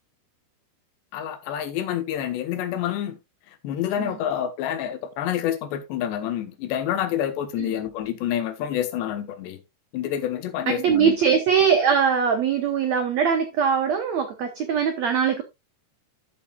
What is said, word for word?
అలా అలా ఏమనిపియదండి. ఎందుకంటే మనం ముందుగానే ఒక ప్లాన్ ఒక ప్రణాళిక వేసుకొని పెట్టుకుంటాం కదా! మనం ఈ టైంలో నాకిది అయిపోతుంది హ్మ్. అనుకోండి. ఇప్పుడు నేను వర్క్ ఫ్రమ్ చేస్తున్నాననుకోండి. ఇంటి దగ్గర నుంచి పని అంటే మీరు చేస్తున్నాననుకోండి. చేసే ఆహ్, మీరు ఇలా ఉండడానికి కావడం ఒక ఖచ్చితమైన ప్రణాళిక